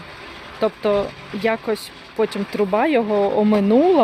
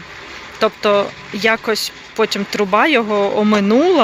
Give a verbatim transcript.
Тобто якось потім труба його оминула.